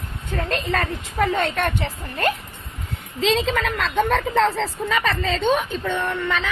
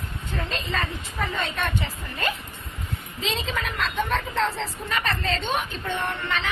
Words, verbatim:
చూడండి ఇలా రిచ్ పళ్ళు అయితే వచ్చేస్తుంది. దీనికి మనం మగ్గం వర్క్ బ్లౌజ్ వేసుకున్నా పర్లేదు. ఇప్పుడు మన